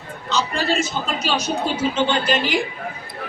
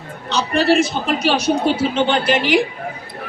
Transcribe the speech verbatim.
আপনাদের সকলকে অসংখ্য ধন্যবাদ জানিয়ে